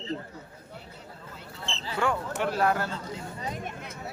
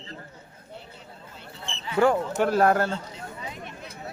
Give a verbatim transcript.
Bro, kerlaran.